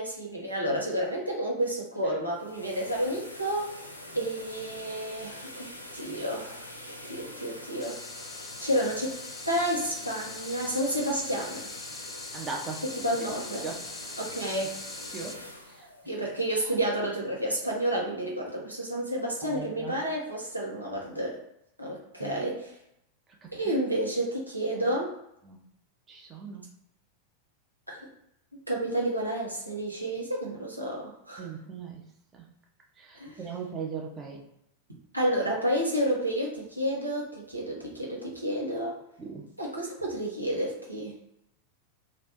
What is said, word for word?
Sì, allora sicuramente con questo colmo, poi mi viene Saponito e... Dio, Dio, Dio, Dio. C'era una città in Spagna, San Sebastiano. Andata. Tipo al nord. Ok. Io? Io perché io ho studiato la geografia spagnola, quindi ricordo questo San Sebastiano oh, che no. mi pare fosse al nord. Ok. E invece ti chiedo... Ci sono? Capitali con la S, dici? Sai che non lo so. Con la S. Vediamo i paesi europei. Allora, paesi europei, io ti chiedo, ti chiedo, ti chiedo, ti chiedo. Mm. Eh, cosa potrei chiederti?